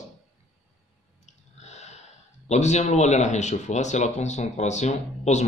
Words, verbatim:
La deuxième loi, là, on va voir, c'est la concentration osmotique.